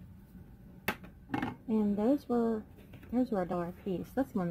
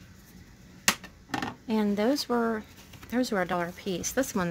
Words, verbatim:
And those were those were a dollar a piece. This one